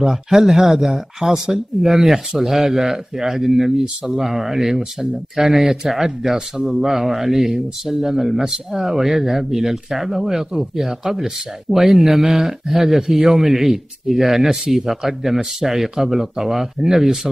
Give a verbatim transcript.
هل هذا حاصل؟ لم يحصل هذا في عهد النبي صلى الله عليه وسلم، كان يتعدى صلى الله عليه وسلم المسعى ويذهب إلى الكعبة ويطوف بها قبل السعي، وإنما هذا في يوم العيد إذا نسي فقدم السعي قبل الطواف. النبي صلى